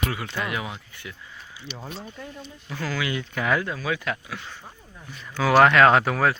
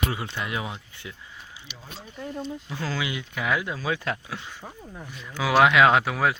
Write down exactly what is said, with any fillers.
ફૂલ થાય જવા કે છે ઈ હલે કઈ રમેશ હું ઈ કાલ તો મોટા હું વાહે આ તો મોટા